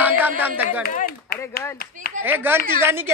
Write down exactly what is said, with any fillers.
थांब थांब थांब गण. अरे गण. ए गण तिघांनी